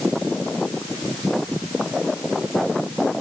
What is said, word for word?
(no speech)